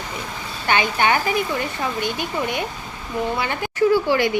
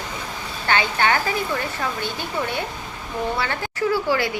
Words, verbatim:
তাই তাড়াতাড়ি করে সব রেডি করে মোমো বানাতে শুরু করে দিই।